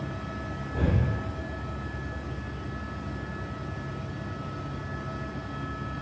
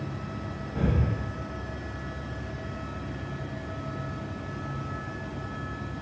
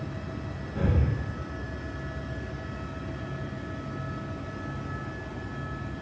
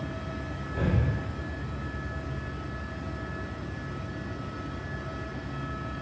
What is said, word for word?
(no speech)